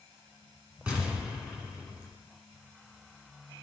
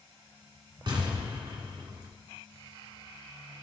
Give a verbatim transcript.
(no speech)